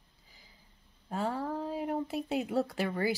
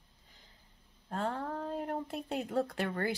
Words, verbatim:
I don't think they look. They're very